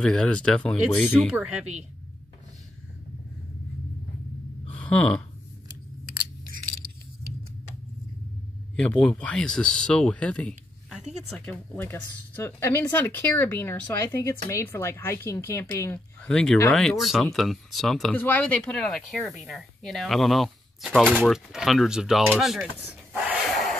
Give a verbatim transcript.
That is definitely it's weighty. It's super heavy. Huh. Yeah, boy, why is this so heavy? I think it's like a like a. So, I mean, it's not a carabiner, so I think it's made for like hiking, camping. I think you're outdoorsy. Right. Something, something. Because why would they put it on a carabiner? You know. I don't know. It's probably worth hundreds of dollars. Hundreds.